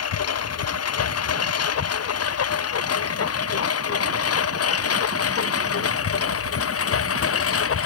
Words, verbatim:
(no speech)